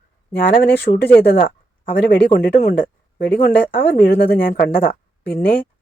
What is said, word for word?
ഞാനവനെ shoot ചെയ്തതാ. അവന് വെടി കൊണ്ടിട്ടുമുണ്ട്. വെടികൊണ്ട് അവൻ വീഴുന്നത് ഞാൻ കണ്ടതാ. പിന്നെ